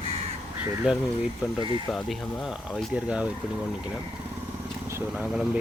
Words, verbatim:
So எல்லோருமே wait பண்ணுறது இப்போ அதிகமாக வைத்தியருக்காக வெயிட் பண்ணி கொண்டு நிற்கணும். ஸோ நான் கிளம்பி